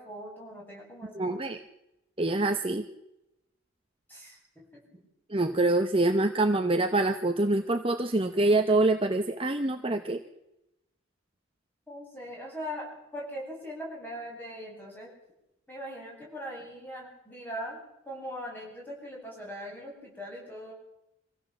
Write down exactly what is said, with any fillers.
fotos, no tenga como esa... No, ve, ella es así. No creo, si ella es más cambambera para las fotos, no es por fotos, sino que a ella todo le parece, ay, no, ¿para qué? No sé, o sea, porque esta sí es la primera vez de ella, entonces me imagino que por ahí ya dirá como anécdotas que le pasará en el hospital y todo.